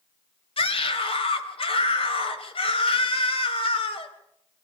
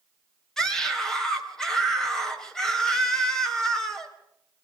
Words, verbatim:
(no speech)